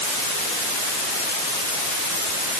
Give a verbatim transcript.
(no speech)